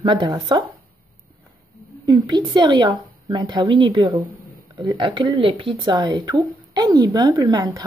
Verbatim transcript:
مدرسة. اون بيتزاريا معناتها وين يبيعوا الاكل لي بيتزا اي تو. ان ايموبل معناتها